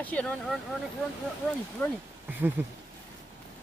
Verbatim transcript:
Shit, run, run, run, run, run, run, run.